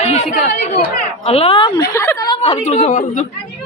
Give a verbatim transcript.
Alam. Harus jawab.